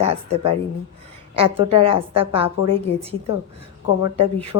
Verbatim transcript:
আসতে পারিনি, এতটা রাস্তা পা পড়ে গেছি তো কোমরটা ভীষণ